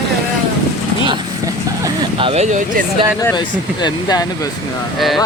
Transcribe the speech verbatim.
അവ ചോദിച്ചു എന്താണ് എന്താണ് പ്രശ്നം.